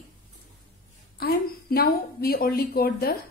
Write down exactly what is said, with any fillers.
And now we only got the